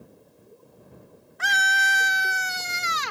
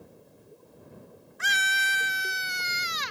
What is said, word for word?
(no speech)